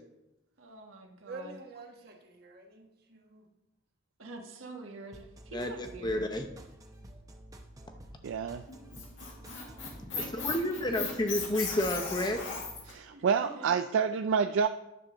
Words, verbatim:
Oh my god. Only one second here. I need to. That's so weird. That's weird, eh? Yeah. So what have you been up to this week, uh, Grant? Well, I started my job.